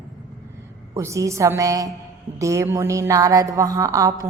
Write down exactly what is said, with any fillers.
उसी समय देव मुनि नारद वहाँ आ